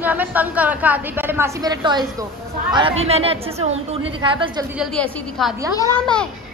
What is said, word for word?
हमें तंग कर रखा थी पहले मासी मेरे टॉयज को, और अभी मैंने अच्छे से होम टूर नहीं दिखाया, बस जल्दी जल्दी ऐसे ही दिखा दिया।